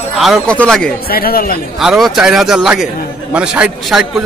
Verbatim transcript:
আরো কত লাগে? আরো চার হাজার লাগে, মানে ষাট ষাট